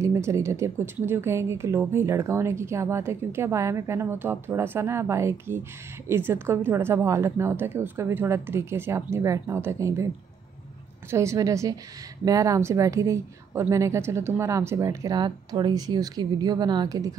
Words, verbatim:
में चली जाती है। अब कुछ मुझे कहेंगे कि लो भाई लड़का होने की क्या बात है, क्योंकि अबाया में पहना वो तो आप थोड़ा सा ना अबाया की इज़्ज़त को भी थोड़ा सा बहाल रखना होता है कि उसको भी थोड़ा तरीके से आपने बैठना होता है कहीं पे। तो इस वजह से मैं आराम से बैठी रही और मैंने कहा चलो तुम आराम से बैठ के रात थोड़ी सी उसकी वीडियो बना के दिखा